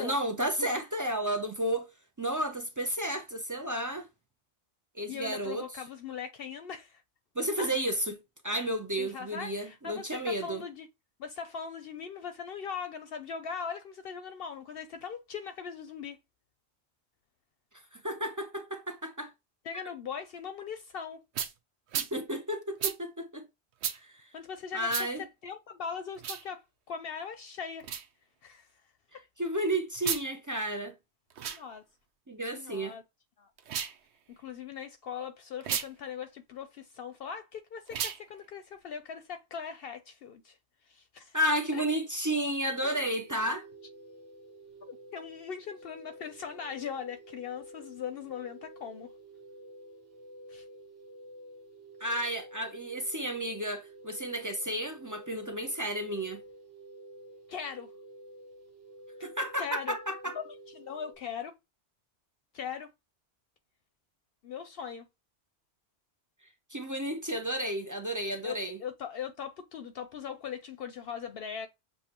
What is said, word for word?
Não, tá certa ela. Não vou... Não, ela tá super certa, sei lá. Esse e garoto... eu provocava os moleques ainda. Você fazia isso? Ai, meu Deus, guria. Não, não tinha tá medo. De... Você tá falando de mim, mas você não joga, não sabe jogar. Olha como você tá jogando mal. Não consegue acertar um tiro na cabeça do zumbi. Chega no boy sem uma munição. Quando você já gastou setenta balas, eu estou aqui ó, com a minha arma cheia. Que bonitinha, cara. Nossa. Que gracinha. Nossa. Inclusive na escola, a professora foi perguntar negócio de profissão. Falou, ah, o que, que você quer ser quando crescer? Eu falei, eu quero ser a Claire Hatfield. Ai, que bonitinha. Adorei, tá? Eu muito entrando na personagem. Olha, crianças dos anos noventa como? Ai, e sim, amiga, você ainda quer ser? Uma pergunta bem séria minha. Quero. Quero. Não mentir, não, eu quero. Quero. Meu sonho. Que bonitinho, adorei, adorei, adorei. Eu, eu, to, eu topo tudo, topo usar o colete em cor-de-rosa brega,